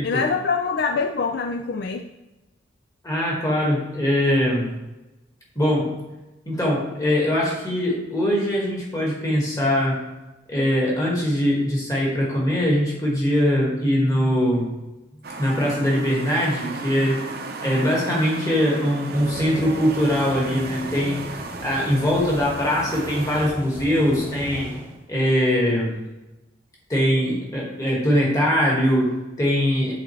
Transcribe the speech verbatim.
Me leva para um lugar bem bom para mim comer. Ah, claro. É... Bom, então, é, eu acho que hoje a gente pode pensar, é, antes de, de sair para comer, a gente podia ir no, na Praça da Liberdade, que é, é basicamente um, um centro cultural ali, né? Tem, a, em volta da praça tem vários museus, tem, é, tem é, planetário, tem